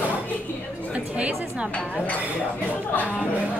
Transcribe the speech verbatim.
The taste is not bad. Um,